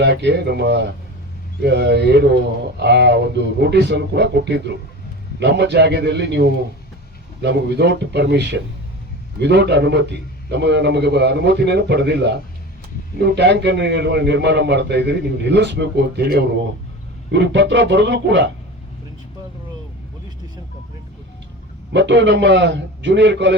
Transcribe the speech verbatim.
ಇಲಾಖೆ ನಮ್ಮ ಏನು ಆ ಒಂದು ನೋಟಿಸ್ ಅನ್ನು ಕೂಡ ಕೊಟ್ಟಿದ್ರು. ನಮ್ಮ ಜಾಗದಲ್ಲಿ ನೀವು ನಮಗೆ ವಿದೌಟ್ ಪರ್ಮಿಷನ್, ವಿದೌಟ್ ಅನುಮತಿ, ನಮ್ಮ ನಮಗೆ ಅನುಮತಿನೇನು ಪಡೆದಿಲ್ಲ, ನೀವು ಟ್ಯಾಂಕ್ ಅನ್ನು ನಿರ್ಮಾಣ ಮಾಡ್ತಾ ಇದ್ದೀರಿ, ನೀವು ನಿಲ್ಲಿಸಬೇಕು ಅಂತ ಹೇಳಿ ಅವರು ಇವ್ರಿಗೆ ಪತ್ರ ಬರೆದ್ರು ಕೂಡ. ಮತ್ತು ನಮ್ಮ ಜೂನಿಯರ್ ಕಾಲೇಜ್